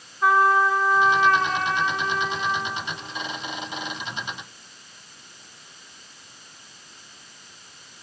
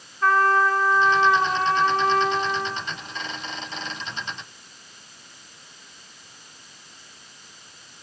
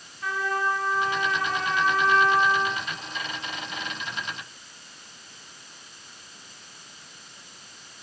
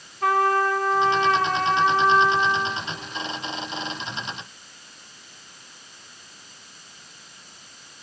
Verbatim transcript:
(no speech)